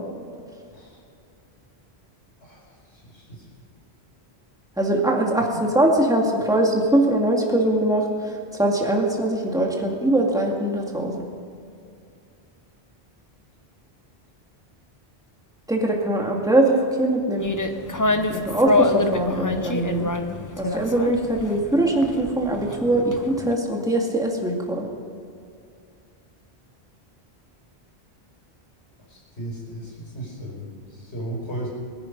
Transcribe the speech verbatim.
Also in achtzehn-zwanzig haben es in Preußen fünfhundertneunzig Personen gemacht, zwanzig einundzwanzig in Deutschland über dreihunderttausend. Ich denke, da kann man auch relativ okay mitnehmen. You need to kind of throw it a little bit behind you and run. Also die anderen Möglichkeiten wie Führerscheinprüfung, Abitur, I Q-Test und D S D S-Recall. D S D S ist nicht so, das ist ja hochhäusig.